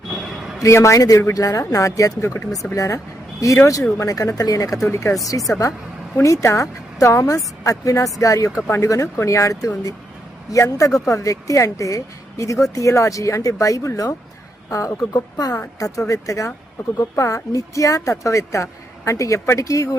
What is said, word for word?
ప్రియమైన దేవుడి బిడ్డలారా, నా ఆధ్యాత్మిక కుటుంబ సభ్యులారా, ఈ రోజు మన కన్నతల్లి అయిన కథోలిక శ్రీ సభ పునీత థామస్ అక్వినాస్ గారి యొక్క పండుగను కొనియాడుతూ ఉంది. ఎంత గొప్ప వ్యక్తి అంటే, ఇదిగో థియాలజీ అంటే బైబిల్లో ఒక గొప్ప తత్వవేత్తగా, ఒక గొప్ప నిత్య తత్వవేత్త అంటే ఎప్పటికీ